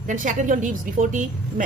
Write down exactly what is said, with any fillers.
Then Shatter your leaves before the